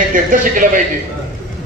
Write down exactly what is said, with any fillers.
कसे केलं पाहिजे